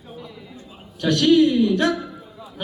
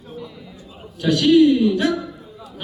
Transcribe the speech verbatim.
자, 시작!